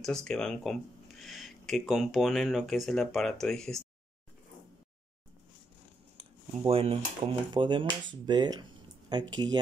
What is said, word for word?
que van con, que componen lo que es el aparato digestivo. Bueno, como podemos ver, aquí ya